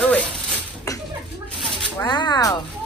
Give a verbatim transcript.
Do it. Wow.